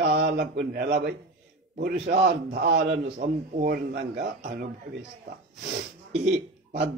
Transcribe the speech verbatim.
కాల నిలవై పురుషార్థాలను సంపూర్ణంగా అనుభవిస్తా. ఈ